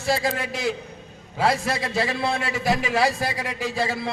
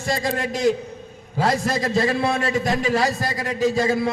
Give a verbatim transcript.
రాజశేఖర్ రెడ్డి రాజశేఖర్ జగన్మోహన్ రెడ్డి తండ్రి రాజశేఖర్ రెడ్డి జగన్మోహన్